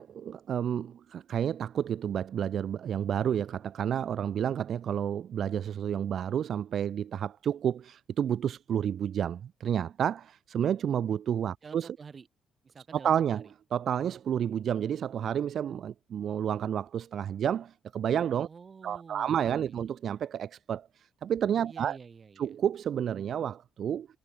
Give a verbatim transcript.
mmm, kayaknya takut gitu bac belajar ba yang baru ya kata karena orang bilang katanya kalau belajar sesuatu yang baru sampai di tahap cukup, itu butuh sepuluh ribu jam. Ternyata sebenarnya cuma butuh waktu Dalam se satu hari? Misalkan dalam satu totalnya hari? totalnya sepuluh ribu jam. Jadi satu hari misalnya me meluangkan waktu setengah jam, ya kebayang dong berapa Oh, lama ya oke kan itu oke. untuk nyampe ke expert. Tapi ternyata Iya iya iya iya. cukup sebenarnya waktu